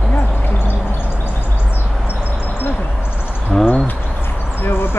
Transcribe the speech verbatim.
Ah. Eu vou